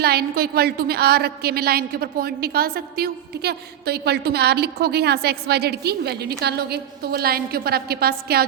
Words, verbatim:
Line को equal to में are रख के मैं लाइन के ऊपर पॉइंट निकाल सकती हूँ, ठीक है। तो इक्वल टू में आर लिखोगे, यहाँ से एक्स वाई जेड की वैल्यू निकालोगे, तो वो लाइन के ऊपर आपके पास क्या